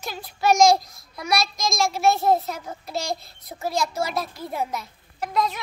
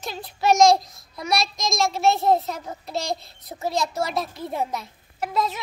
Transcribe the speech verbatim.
पहले हमारे तेल लगने से सबके शुक्रिया तो अदा की जाता है।